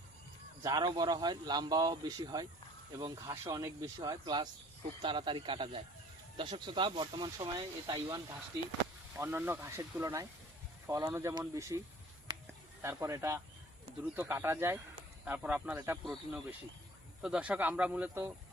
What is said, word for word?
জারও বড় হয়, লম্বাও বেশি হয় এবং ঘাসও অনেক বেশি হয়, প্লাস খুব তাড়াতাড়ি কাটা যায়। দর্শক শ্রোতা, বর্তমান সময়ে এই তাইওয়ান ঘাসটি অন্যান্য ঘাসের তুলনায় ফলনও যেমন বেশি, তারপর এটা দ্রুত কাটা যায়, তারপর আপনার এটা প্রোটিনও বেশি। তো দর্শক, আমরা মূলত